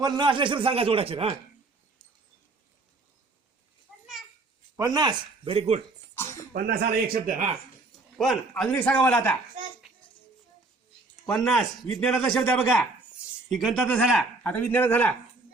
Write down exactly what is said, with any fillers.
पण न असल्यास सांगा जोडाक्षर. हा पन्नास. Very good. पन्नास आला एक शब्द. हा पण अजून एक सांगा मला आता. पन्नास विज्ञानाचा शब्द आहे बघा. ही गणिताचा झाला. आता विज्ञानाचा झाला.